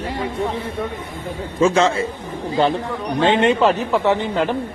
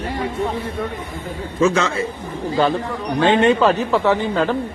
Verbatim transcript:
ਕੋਈ ਗੱਲ ਨਹੀਂ ਨਹੀਂ ਭਾਜੀ ਪਤਾ ਨਹੀਂ ਮੈਡਮ